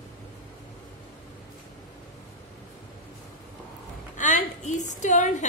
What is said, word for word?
and Eastern